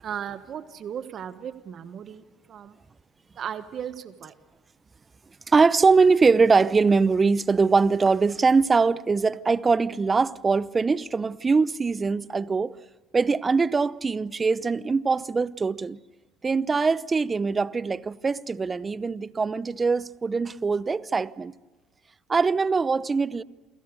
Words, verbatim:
Uh, what's your favorite memory from the I P L so far? I have so many favorite I P L memories, but the one that always stands out is that iconic last ball finish from a few seasons ago where the underdog team chased an impossible total. The entire stadium erupted like a festival, and even the commentators couldn't hold the excitement. I remember watching it live